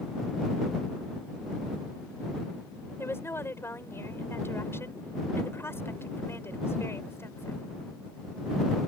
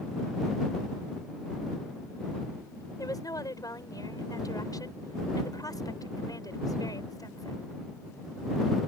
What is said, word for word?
There was no other dwelling near in that direction, and the prospect it commanded was very extensive.